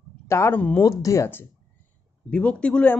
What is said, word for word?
তার মধ্যে আছে। বিভক্তিগুলো